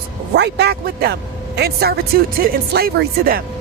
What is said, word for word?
right back with them in servitude to in slavery to them.